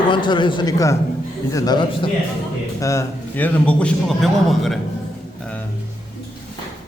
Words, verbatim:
관찰을 했으니까 이제 나갑시다. 아, 얘는 먹고 싶은 거 배고 먹어 그래. 아.